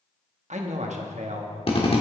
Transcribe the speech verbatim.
I know I should fail.